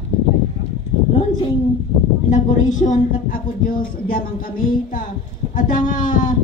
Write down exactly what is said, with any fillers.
launching inauguration kat ako Dios jamang kami ta adang